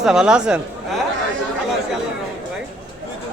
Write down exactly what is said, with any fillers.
ভালো আছেন?